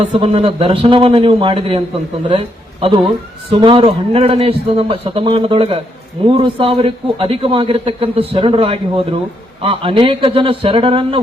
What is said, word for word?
ಬಸವಣ್ಣನ ದರ್ಶನವನ್ನು ನೀವು ಮಾಡಿದ್ರಿ ಅಂತಂತಂದ್ರೆ ಅದು ಸುಮಾರು ಹನ್ನೆರಡನೇ ಶತಮಾನದೊಳಗ ಮೂರು ಸಾವಿರಕ್ಕೂ ಅಧಿಕವಾಗಿರತಕ್ಕಂಥ ಶರಣರಾಗಿ ಹೋದ್ರು. ಆ ಅನೇಕ ಜನ ಶರಣರನ್ನ